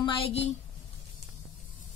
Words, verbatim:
आएगी।